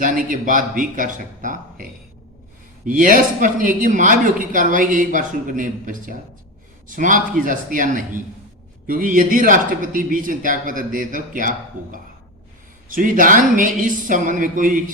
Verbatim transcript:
जाने के बाद भी कर सकता है। यह स्पष्ट नहीं है कि महाभियोग की कार्रवाई एक बार शुरू करने के पश्चात समाप्त की जा सकती या नहीं, क्योंकि यदि राष्ट्रपति बीच में त्याग पत्र दे तो क्या होगा। संविधान में इस संबंध में कोई